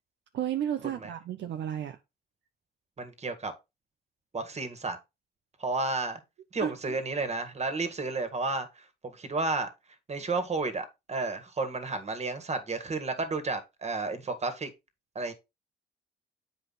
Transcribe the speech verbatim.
โอ้ยไม่รู้จักคุณไหม อะมันเกี่ยวกับอะไรอะมันเกี่ยวกับวัคซีนสัตว์เพราะว่าที่ผมซื้ออันนี้เลยนะแล้วรีบซื้อเลยเพราะว่าผมคิดว่าในช่วงโควิดอะเออคนมันหันมาเลี้ยงสัตว์เยอะขึ้นแล้วก็ดูจากเอ่ออินโฟกราฟิกอะไร